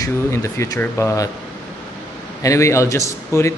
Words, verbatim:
in the future, but anyway, I'll just put it